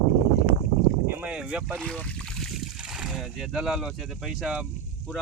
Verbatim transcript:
એમાંય વેપારીઓ જે દલાલો છે તે પૈસા